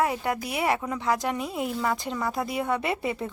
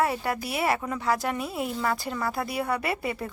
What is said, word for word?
এটা দিয়ে এখনো ভাজা নেই, এই মাছের মাথা দিয়ে হবে পেঁপে।